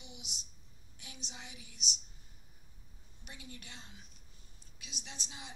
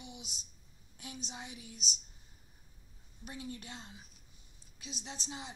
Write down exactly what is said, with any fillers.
goals, anxieties bringing you down, because that's not